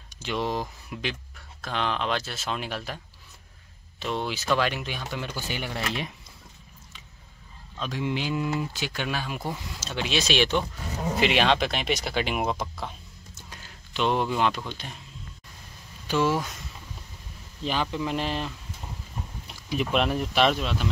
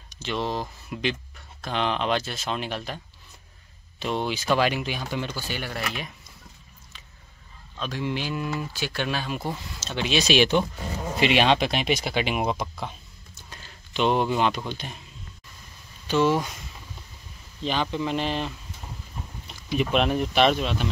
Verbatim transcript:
जो बिप का आवाज़ जैसे साउंड निकलता है। तो इसका वायरिंग तो यहाँ पे मेरे को सही लग रहा है। ये अभी मेन चेक करना है हमको। अगर ये सही है तो फिर यहाँ पे कहीं पे इसका कटिंग होगा पक्का। तो अभी वहाँ पे खोलते हैं। तो यहाँ पे मैंने जो पुराना जो तार जोड़ा था